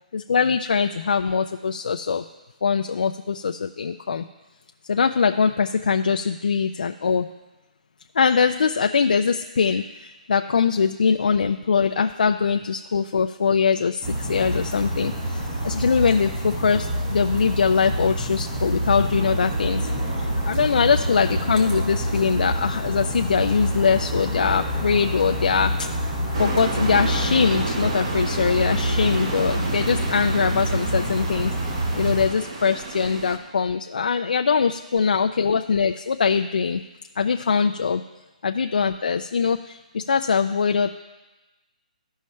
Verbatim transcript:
It's clearly trying to have multiple source of funds or multiple source of income. So I don't feel like one person can just do it and all. And there's this, I think there's this pain that comes with being unemployed after going to school for four years or six years or something. Especially when they focus, they've lived their life all through school without doing other things. I don't know, I just feel like it comes with this feeling that ah, it's as if they're useless or they're afraid or they're forgot, they're ashamed, not afraid, sorry, they're ashamed or they're just angry about some certain things. You know, there's this question that comes, and you're done with school now. Okay, what next? What are you doing? Have you found job? Have you done this? You know, you start to avoid all